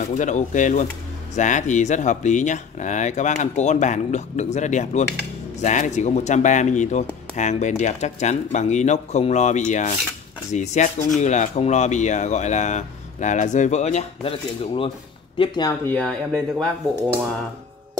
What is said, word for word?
cũng rất là ok luôn. Giá thì rất hợp lý nhá. Đấy, các bác ăn cỗ ăn bàn cũng được, đựng rất là đẹp luôn. Giá thì chỉ có một trăm ba mươi nghìn thôi. Hàng bền đẹp chắc chắn, bằng inox, không lo bị uh, dỉ sét cũng như là không lo bị uh, gọi là là là rơi vỡ nhá, rất là tiện dụng luôn. Tiếp theo thì uh, em lên cho các bác bộ uh,